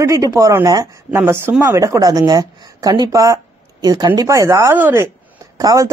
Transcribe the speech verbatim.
திருடிட்டு போறோன்னு நம்ம சும்மா விடக்கூடாதுங்க. கண்டிப்பா இது கண்டிப்பா ஏதாவது ஒரு காவல்துறை